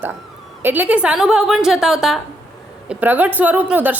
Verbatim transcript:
એટલે કે સાનુભાવ પણ જતાવતા એ પ્રગટ સ્વરૂપનું દર્શન